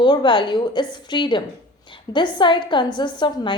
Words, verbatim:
core value is freedom. This site consists of nine